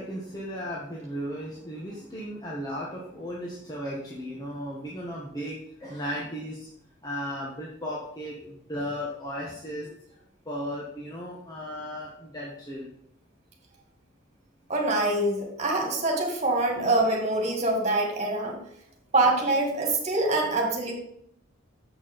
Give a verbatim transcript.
I can say that I've been revis- revisiting a lot of old stuff actually. You know, being on a big nineties uh, Britpop cake, Blur, Oasis, Pearl, you know, uh, that drill. Oh, nice. I have such a fond uh, memories of that era. Park life is still an absolute.